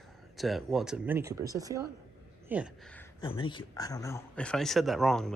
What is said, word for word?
It's a, well, it's a Mini Cooper. Is it Fiat? Yeah. No, Mini Cooper. I don't know. If I said that wrong,